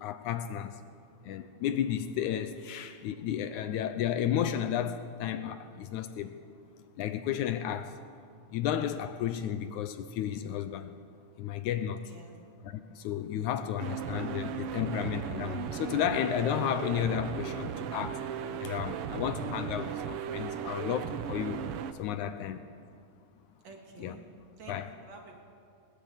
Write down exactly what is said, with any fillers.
our partners, and maybe the sta- uh, the, the uh, their, their emotion at that time uh, is not stable. Like the question I asked, you don't just approach him because you feel he's your husband. He might get knocked. Yeah. Right? So you have to understand the, the temperament of that one. So to that end, I don't have any other question to ask. And um, I want to hang out with some friends. I would love to call you some other time. Yeah. Okay. Thank you. Bye. Bye.